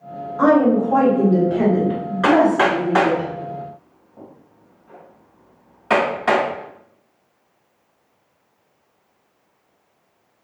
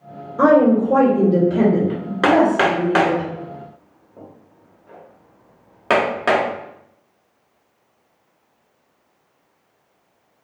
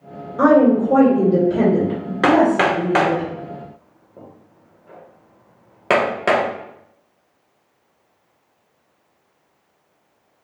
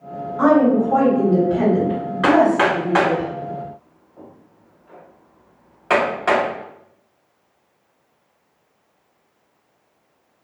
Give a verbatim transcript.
I am quite independent. Bless me.